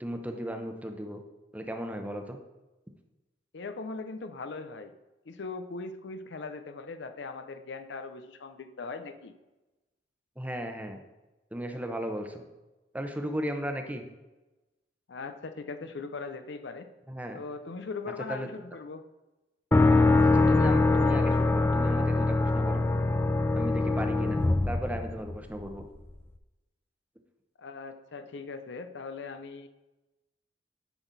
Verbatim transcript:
তুমি উত্তর দিবা, আমি উত্তর দিব, তাহলে কেমন হয় বলো তো? এরকম হলে কিন্তু ভালোই হয়। কিছু কুইজ কুইজ খেলা যেতে পারে যাতে আমাদের জ্ঞানটা আরো বেশি সমৃদ্ধ হয়, নাকি? হ্যাঁ হ্যাঁ, তুমি আসলে ভালো বলছো। তাহলে শুরু করি আমরা নাকি? আচ্ছা ঠিক আছে, শুরু করা যেতেই পারে। হ্যাঁ। তো তুমি শুরু আচ্ছা করবে না তাহলে, আমি শুরু করব? আচ্ছা তুমি আম- তুমি আগে শুরু করো, তুমি আমাকে দুইটা প্রশ্ন করো, আমি দেখি পারি কিনা, তারপরে আমি তোমাকে প্রশ্ন করবো। আচ্ছা ঠিক আছে, তাহলে আমি